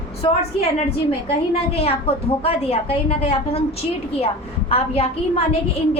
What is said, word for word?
swords की energy में कहीं ना कहीं आपको धोखा दिया, कहीं ना कहीं आपके संग चीट किया, आप यकीन माने कि इन